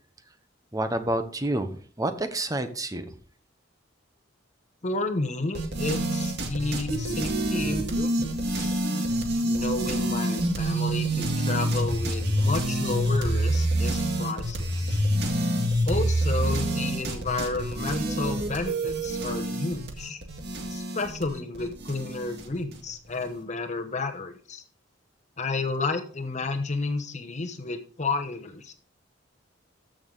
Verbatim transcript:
What about you? What excites you? For me, it's the safety improvement. Knowing my family can travel with much lower risk is priceless. Also, the environmental benefits are huge, especially with cleaner grids and better batteries. I like imagining cities with quieter